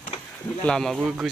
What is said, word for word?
लामाबो